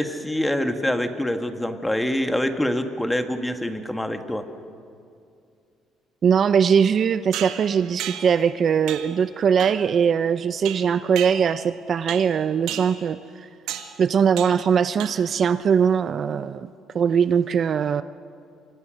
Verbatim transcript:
Si elle le fait avec tous les autres employés, avec tous les autres collègues, ou bien c'est uniquement avec toi? Non, mais j'ai vu, parce qu'après j'ai discuté avec euh, d'autres collègues et euh, je sais que j'ai un collègue, euh, c'est pareil, euh, le temps que le temps d'avoir l'information, c'est aussi un peu long euh, pour lui. Donc, euh,